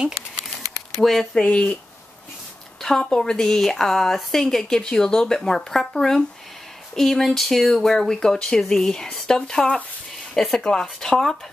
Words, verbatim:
with the top over the uh, sink. It gives you a little bit more prep room. Even to where we go to the stove top, it's a glass top.